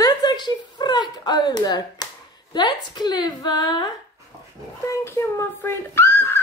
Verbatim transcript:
That's actually frak oulik. That's clever. Thank you, my friend.